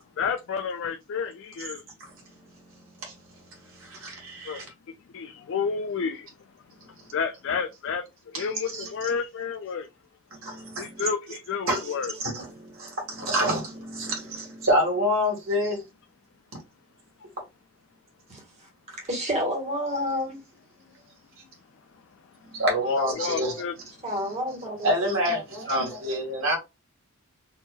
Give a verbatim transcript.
That brother right there, he is. He's woo-wee. That that that him with the words, man. Like he good. He good with words. Shalom, sis. Shalom. Shalom, sis. Shalom. And let me ask you something, sis. And I